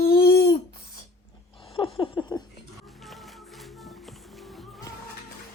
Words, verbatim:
Hiç.